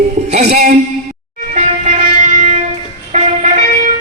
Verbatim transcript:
Hands down.